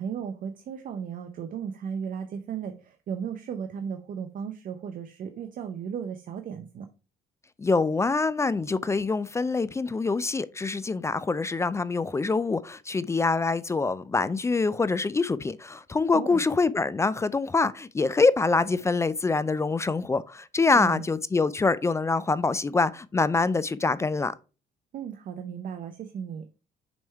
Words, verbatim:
朋友和青少年啊主动参与垃圾分类，有没有适合他们的互动方式，或者是寓教于乐的小点子呢？有啊，那你就可以用分类拼图游戏、知识竞答，或者是让他们用回收物去 D I Y 做玩具或者是艺术品。通过故哦，事绘本儿呢和动画，也可以把垃圾分类自然的融入生活，这样啊嗯就既有趣儿，又能让环保习惯慢慢的去扎根了。嗯，好的，明白了，谢谢你。